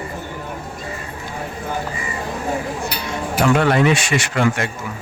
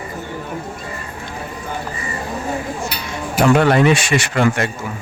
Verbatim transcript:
আমরা লাইনের শেষ প্রান্তে একদম।